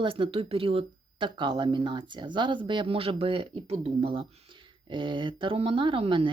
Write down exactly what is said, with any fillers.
на той період така ламінація. Зараз би я, може би, і подумала. Таро Монара в мене